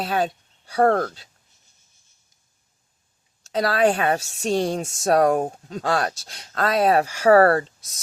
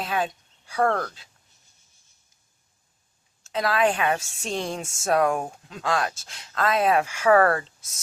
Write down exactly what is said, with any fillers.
I had heard. And I have seen so much. I have heard so